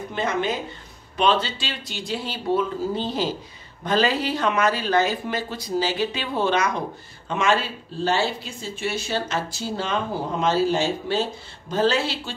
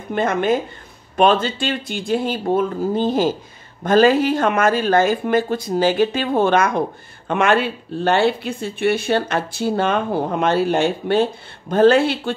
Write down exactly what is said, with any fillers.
में हमें पॉजिटिव चीज़ें ही बोलनी है। भले ही हमारी लाइफ में कुछ नेगेटिव हो रहा हो, हमारी लाइफ की सिचुएशन अच्छी ना हो, हमारी लाइफ में भले ही कुछ